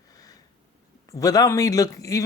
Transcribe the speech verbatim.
Without me look even